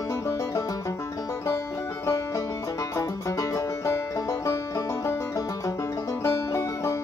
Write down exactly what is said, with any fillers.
(no speech)